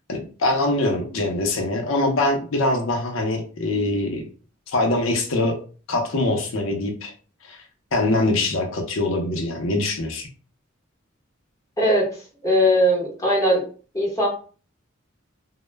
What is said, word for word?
Ben anlıyorum Cemre seni ama ben biraz daha hani e, faydama ekstra katkım olsun eve deyip kendinden de bir şeyler katıyor olabilir yani. Ne düşünüyorsun? Evet, e, aynen insan